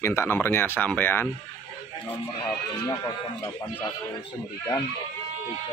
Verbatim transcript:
Minta nomornya sampean. Nomor H P-nya nol delapan satu sembilan tiga